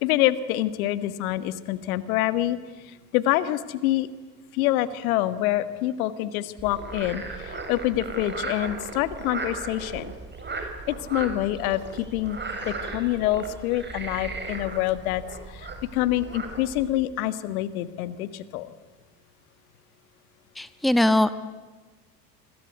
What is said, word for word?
Even if the interior design is contemporary, the vibe has to be feel at home where people can just walk in, open the fridge, and start a conversation. It's my way of keeping the communal spirit alive in a world that's becoming increasingly isolated and digital. You know,